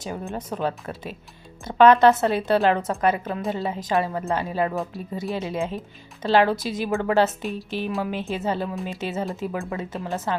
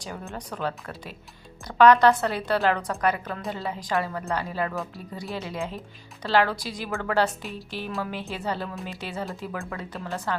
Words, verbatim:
व्हिडिओला सुरुवात करते। तर पाहत असाल इथं लाडूचा कार्यक्रम झालेला आहे शाळेमधला आणि लाडू आपली घरी आलेली आहे। तर लाडूची जी बडबड असती की मम्मी हे झालं मम्मी ते झालं ती बडबड इथं मला सांग